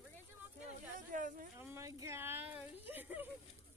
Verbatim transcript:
We're gonna do more together, Jasmine. Oh my gosh.